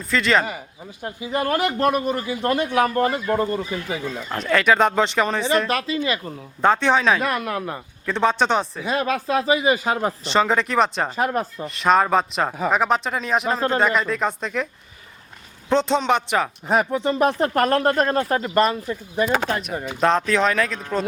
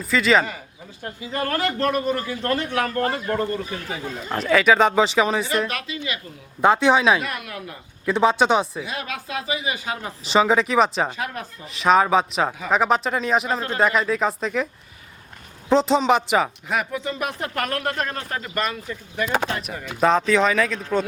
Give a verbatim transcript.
Friesian Holstein Friesian অনেক বড় গরু কিন্তু অনেক লম্বা অনেক বড় গরু কিন্তু এগুলো। আচ্ছা এটার দাঁত বয়স কেমন হয়েছে? এটা দাঁতই নেই এখনো। দাঁতই হয় নাই? না না না। কিন্তু বাচ্চা তো আছে? হ্যাঁ বাচ্চা আছে, এই যে ষাঁড় বাচ্চা। সংখ্যাটা কি বাচ্চা? ষাঁড় বাচ্চা। ষাঁড় বাচ্চা। কাকা বাচ্চাটা নিয়ে আসেন আমরা একটু দেখাই দেই কাছ থেকে। প্রথম বাচ্চা? হ্যাঁ প্রথম বাচ্চার পালনটা দেখেন না, সাইডে বান দেখেন সাইড জায়গায়। দাঁতই হয় নাই কিন্তু